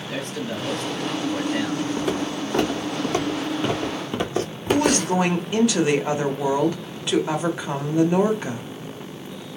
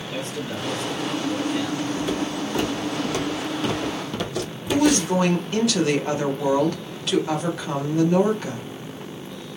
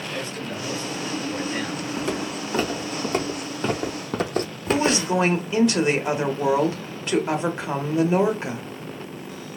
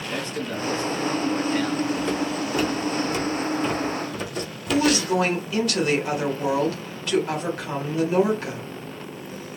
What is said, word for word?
Who is going into the other world to overcome the Norka?